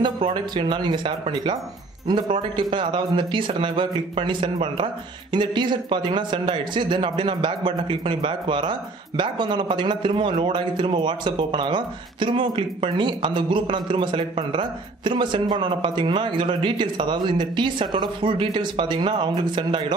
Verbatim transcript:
இந்த ப்ராடக்ட்ஸ் வேணும்னாலும் நீங்கள் ஷேர் பண்ணிக்கலாம். இந்த ப்ராடக்ட் இப்போ அதாவது இந்த டிஷர்ட் நான் இப்போ கிளிக் பண்ணி சென்ட் பண்ணுறேன். இந்த டிஷர்ட் பார்த்தீங்கன்னா சென்ட் ஆயிடுச்சு. தென் அப்படியே நான் பேக் பட்டனை கிளிக் பண்ணி பேக் வரேன். பேக் வந்தோன்னு பார்த்தீங்கன்னா திரும்பவும் லோட் ஆகி திரும்ப வாட்ஸ்அப் ஓப்பன் ஆகும். திரும்பவும் கிளிக் பண்ணி அந்த குரூப்பை நான் திரும்ப செலக்ட் பண்ணுறேன். திரும்ப சென்ட் பண்ணோன்னு பார்த்தீங்கன்னா இதோட டீட்டெயில்ஸ் அதாவது இந்த டிஷர்ட்டோட ஃபுல் டீட்டெயில்ஸ் பார்த்தீங்கன்னா அவங்களுக்கு சென்ட் ஆகிடும்.